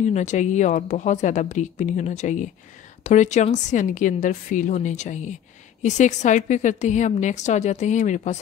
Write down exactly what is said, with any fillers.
होना चाहिए और बहुत ज़्यादा ब्रीक भी नहीं होना चाहिए, थोड़े चंक्स यानी कि अंदर फील होने चाहिए। इसे एक साइड पे करते हैं। अब नेक्स्ट आ जाते हैं, मेरे पास